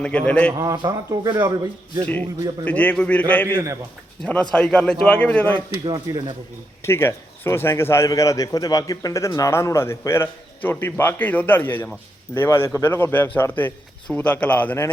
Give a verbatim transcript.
ਕੇ ਲੈ ਲੈ ਹਾਂ ਸਾਰਾ ਚੋ ਕੇ ਲਿਆਵੇ ਬਾਈ ਜੇ ਕੋਈ ਵੀ ਆਪਣੇ ਤੇ ਜੇ ਕੋਈ ਵੀਰ ਕਹੇ ਵੀ ਜਾਨਾ ਸਾਈ ਕਰ ਲੈ ਚਵਾ ਕੇ ਵੀ ਦੇ ਦਾਂਗੇ ਗਾਰੰਟੀ ਗਾਰੰਟੀ ਲੈਣੇ ਆਪਾਂ ਪੂਰੀ ਠੀਕ ਹੈ ਸੋ ਸਿੰਘ ਸਾਜ ਵਗੈਰਾ ਦੇਖੋ ਤੇ ਬਾਕੀ ਪਿੰਡ ਦੇ ਨਾੜਾ ਨੂੜਾ ਦੇਖੋ ਯਾਰ ਝੋਟੀ ਵਾਕਈ ਦੁੱਧ ਵਾਲੀ ਹੈ ਜਮਾ ਲੇਵਾ ਦੇਖੋ ਬਿਲਕੁਲ ਬੈਕ ਸਾਈਡ ਤੇ ਸੂ ਤੱਕ ਲਾ ਦੇਣੇ